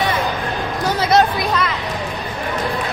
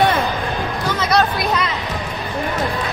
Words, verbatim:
Oh my god, free hat.